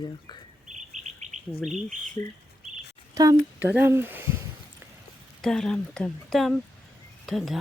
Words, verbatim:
Як в лісі. Там, та-дам, тарам-там-там, та-дам.